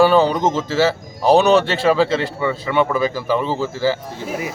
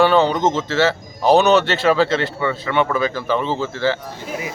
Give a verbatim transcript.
ಅವ್ರಿಗೂ ಗೊತ್ತಿದೆ. ಅವನು ಅಧ್ಯಕ್ಷರಾಗಬೇಕಾದ್ರೆ ಎಷ್ಟು ಶ್ರಮ ಪಡಬೇಕಂತ ಅವ್ರಿಗೂ ಗೊತ್ತಿದೆ.